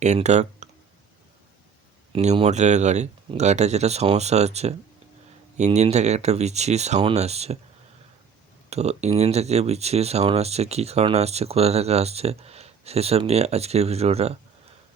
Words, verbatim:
Ntorq new মডেলের গাড়ি। গাড়িটা যেটা সমস্যা হচ্ছে, ইঞ্জিন থেকে একটা বিচ্ছিরি সাউন্ড আসছে। তো ইঞ্জিন থেকে বিচ্ছিরি সাউন্ড আসছে, কী কারণে আসছে, কোথা থেকে আসছে, সেসব নিয়ে আজকের ভিডিওটা।